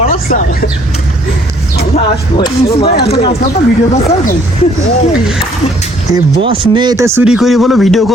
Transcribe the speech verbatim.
বস নেই, এটা চুরি করে বলো ভিডিও